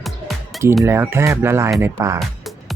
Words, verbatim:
กินแล้วแทบละลายในปาก